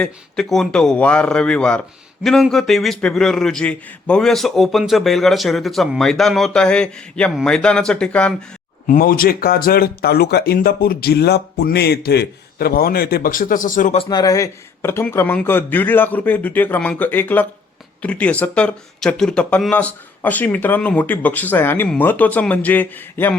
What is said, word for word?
ते कोणतं? वार रविवार दिनांक तेवीस फेब्रुवारी रोजी भव्य असं ओपनचं बैलगाडा शर्यतीचं मैदान होत आहे. या मैदानाचं ठिकाण मौजे काजड, तालुका इंदापूर, जिल्हा पुणे येथे. तर भावांनो, येथे बक्षिसाचं स्वरूप असणार आहे. प्रथम क्रमांक दीड लाख रुपये, द्वितीय क्रमांक एक लाख, तृतीय सत्तर, चतुर्थ पन्नास अशी मित्रांनो मोठी बक्षीस आहे. आणि महत्त्वाचं म्हणजे या